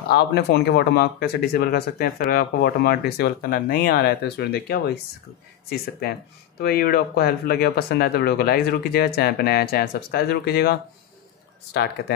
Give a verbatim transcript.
आप अपने फ़ोन के वाटरमार्क कैसे डिसेबल कर सकते हैं। फिर आपको वाटरमार्क डिसेबल करना नहीं आ रहा है तो इस वीडियो देख के वही सीख सकते हैं। तो ये वीडियो आपको हेल्पफुल लगे, पसंद आए तो वीडियो को लाइक ज़रूर कीजिएगा, चैनल पर नया चैनल सब्सक्राइब जरूर कीजिएगा। स्टार्ट करते हैं।